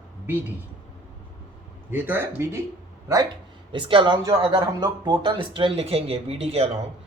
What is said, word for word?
B D, ये तो है बी डी, राइट। इसके अलॉन्ग जो अगर हम लोग टोटल स्ट्रेन लिखेंगे बी डी के अलॉन्ग,